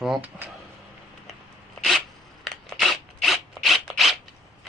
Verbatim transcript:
Bon.